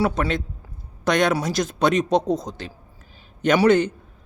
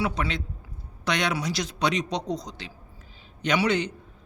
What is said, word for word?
पूर्णपणे तयार म्हणजेच परिपक्व होते. यामुळे